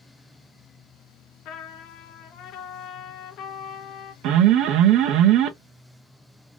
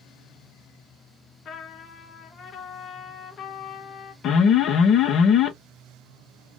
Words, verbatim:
(no speech)